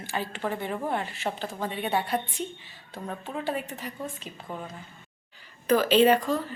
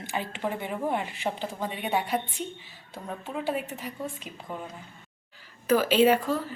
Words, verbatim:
আর একটু পরে বেরোবো, আর সবটা তোমাদেরকে দেখাচ্ছি, তোমরা পুরোটা দেখতে থাকো, স্কিপ করো না। তো এই দেখো